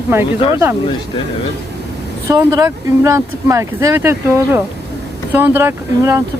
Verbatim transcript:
Merkezi oradan mı? İşte, evet. Son durak Ümran Tıp Merkezi. Evet evet doğru. Son durak Ümran Tıp